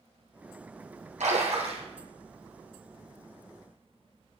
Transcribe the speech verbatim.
(no speech)